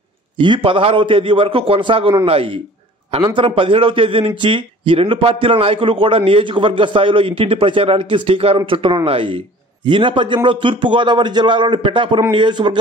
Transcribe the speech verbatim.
ఇవి పదహారవ తేదీ వరకు కొనసాగనున్నాయి. అనంతరం పదిహేడవ తేదీ నుంచి ఈ రెండు పార్టీల నాయకులు కూడా నియోజకవర్గ స్థాయిలో ఇంటింటి ప్రచారానికి శ్రీకారం చుట్టనున్నాయి. ఈ నేపథ్యంలో తూర్పుగోదావరి జిల్లాలోని పిఠాపురం నియోజకవర్గ